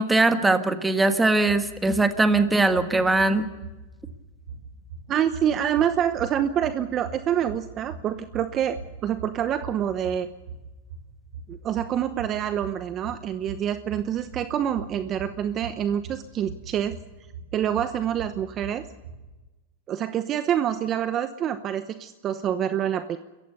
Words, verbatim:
te harta porque ya sabes exactamente a lo que van. Ay, sí, además, ¿sabes? O sea, a mí, por ejemplo, eso me gusta porque creo que, o sea, porque habla como de, o sea, cómo perder al hombre, ¿no? En diez días, pero entonces cae como en- de repente en muchos clichés que luego hacemos las mujeres, o sea, que sí hacemos, y la verdad es que me parece chistoso verlo en la película.